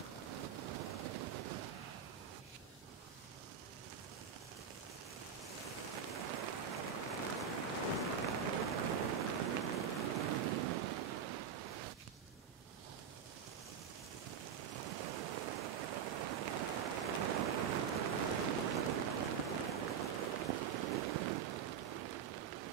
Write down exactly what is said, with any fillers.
(no speech)